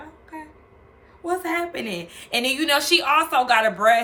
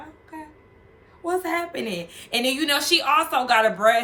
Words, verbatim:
Okay. What's happening? And then, you know, she also got a breast